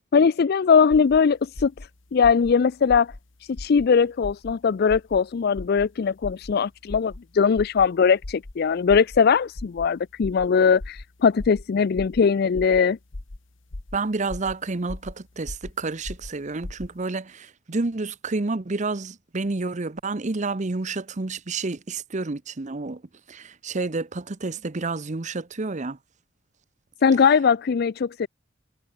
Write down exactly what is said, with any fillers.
Hani istediğin zaman, hani, böyle ısıt. Yani ye mesela, işte, çiğ börek olsun, hatta börek olsun. Bu arada börek yine konusunu açtım ama canım da şu an börek çekti yani. Börek sever misin bu arada? Kıymalı, patatesli, ne bileyim, peynirli. Ben biraz daha kıymalı patatesli karışık seviyorum. Çünkü böyle dümdüz kıyma biraz beni yoruyor. Ben illa bir yumuşatılmış bir şey istiyorum içine. O şeyde patates de biraz yumuşatıyor ya. Sen galiba kıymayı çok seviyorsun.